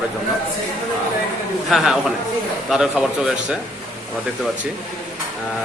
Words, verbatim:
হ্যাঁ হ্যাঁ ওখানে তাদের খাবার চলে এসছে আমরা দেখতে পাচ্ছি।